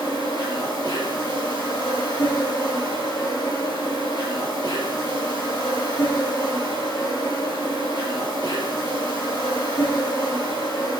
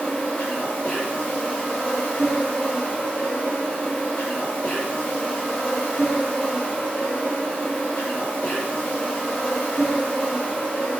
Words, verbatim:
(no speech)